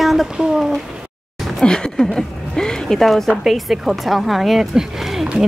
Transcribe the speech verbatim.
Down the pool. You thought it was a basic hotel, huh? You, you